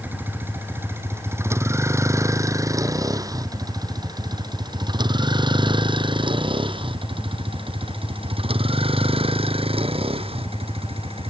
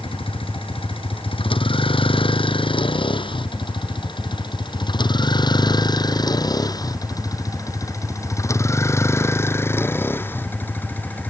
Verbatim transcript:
(no speech)